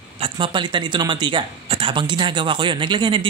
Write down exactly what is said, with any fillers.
at mapalitan ito ng mantika. At habang ginagawa ko yon, naglagay na din